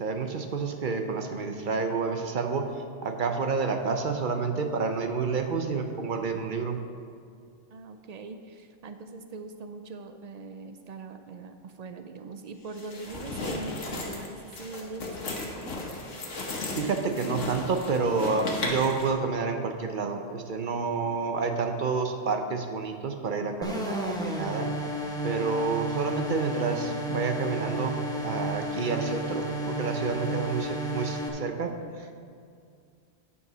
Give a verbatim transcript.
sea, hay muchas cosas que, con las que me distraigo, a veces salgo acá fuera de la casa solamente para no ir muy lejos y me pongo a leer un libro. Ah, ok. Ah, entonces te gusta mucho eh, estar a- eh, afuera, digamos. ¿Y por donde vives hay muchos lugares así muy bonitos? Fíjate que no tanto, pero yo puedo caminar en cualquier lado. Este, no hay tantos parques bonitos para ir a caminar ni nada, pero solamente mientras vaya caminando aquí al centro, porque la ciudad me queda muy, cer- muy cerca.